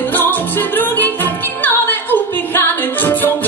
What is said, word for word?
No, przy drugiej kartki nowe upychamy.